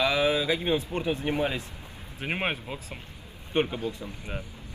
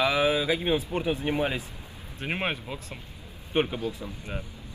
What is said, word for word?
А каким видом спорта занимались? Занимаюсь боксом. Только боксом? Да.